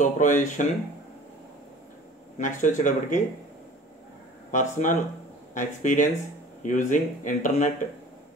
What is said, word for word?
సూపర్వైజేషన్. Next వచ్చేటప్పటికి personal experience using internet